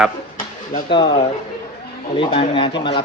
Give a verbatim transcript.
ครับแล้วก็ปริมาณงานที่มารับ